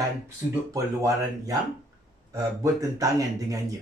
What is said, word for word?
dan sudut perluaran yang uh, bertentangan dengannya.